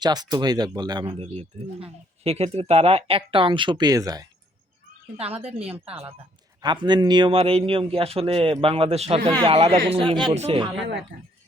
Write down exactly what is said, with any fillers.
চাস্তো ভাই যাক বলে আমাদের ইয়েতে, সেক্ষেত্রে তারা একটা অংশ পেয়ে যায়, কিন্তু আমাদের নিয়মটা আলাদা। আপনার নিয়ম আর এই নিয়ম কি আসলে বাংলাদেশ সরকার কি আলাদা কোনো নিয়ম করছে?